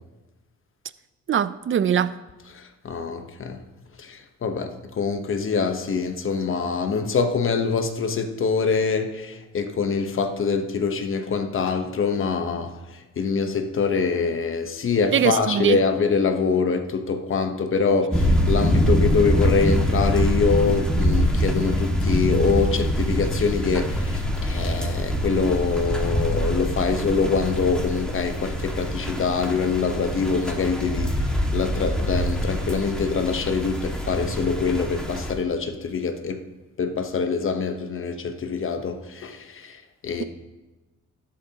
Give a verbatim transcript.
No, duemila. Ah, ok. Vabbè, comunque sia, sì, insomma, non so com'è il vostro settore e con il fatto del tirocinio e quant'altro, ma il mio settore sì, è Te che facile studi? avere lavoro e tutto quanto, però l'ambito che dove vorrei entrare io mh, chiedono tutti o certificazioni che eh, quello lo fai solo quando comunque hai qualche praticità a livello lavorativo, magari devi la tra- da- tranquillamente tralasciare tutto e fare solo quello per passare la certificat- e per passare l'esame e ottenere il certificato. E